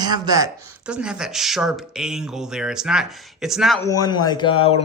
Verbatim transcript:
have that, doesn't have that sharp angle there. It's not, it's not one like, uh, what am